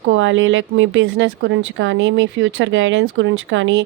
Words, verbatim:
కోవాలి లైక్ మీ బిజినెస్ గురించి కానీ, మీ ఫ్యూచర్ గైడెన్స్ గురించి కానీ,